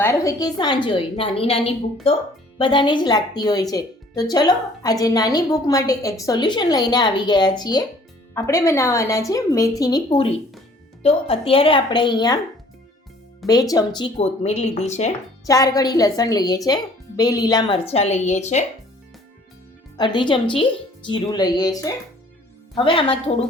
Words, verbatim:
વાર હોય કે સાંજ હોય, નાની નાની ભૂખ તો બધાને જ લાગતી હોય છે. તો ચલો આજે નાની ભૂખ માટે એક સોલ્યુશન લઈને આવી ગયા છીએ. આપણે બનાવવાના છે મેથીની પૂરી. તો અત્યારે આપણે અહીંયા બે ચમચી કોથમીર લીધી છે, ચાર કળી લસણ લઈએ છીએ, બે લીલા મરચાં લઈએ છીએ, અડધી ચમચી જીરું લઈએ છીએ. હવે આમાં થોડું